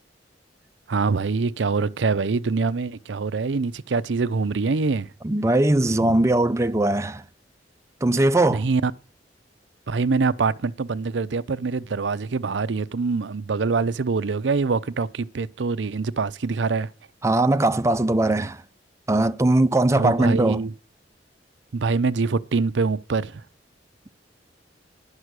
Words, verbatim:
हाँ भाई, ये क्या हो रखा है भाई? दुनिया में क्या हो रहा है? ये नीचे क्या चीजें घूम रही हैं ये? भाई जॉम्बी आउटब्रेक हुआ है। तुम सेफ हो? नहीं यार, भाई मैंने अपार्टमेंट तो बंद कर दिया, पर मेरे दरवाजे के बाहर ही है। तुम बगल वाले से बोल रहे हो क्या? ये वॉकी टॉकी पे तो रेंज पास की दिखा रहा है। हाँ, मैं काफी पास हूँ दोबारा। आ, तुम कौन सा तो अपार्टमेंट पे हो? भाई भाई मैं जी फोर्टीन पे हूँ ऊपर।